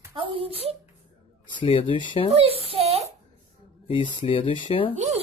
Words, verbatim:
Следующее. И следующее.